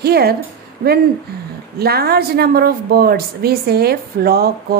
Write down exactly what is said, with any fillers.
Here, when large number of birds, we say flock